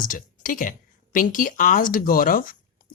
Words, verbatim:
ठीक है, पिंकी आस्क्ड गौरव